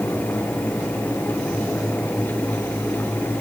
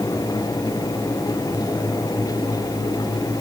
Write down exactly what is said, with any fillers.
(no speech)